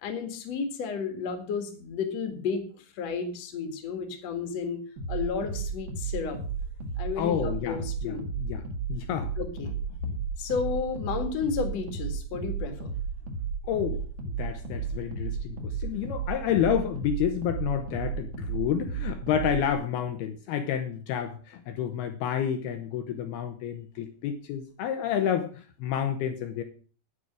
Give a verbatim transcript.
And in sweets, I love those little big fried sweets, you know, which comes in a lot of sweet syrup. I really Oh, love yeah, those yeah, too. yeah, yeah. Okay. So, mountains or beaches? What do you prefer? Oh, that's that's very interesting question. You know, I, I love beaches, but not that good. But I love mountains. I can drive. I drove my bike and go to the mountain, click pictures. I I I love mountains and the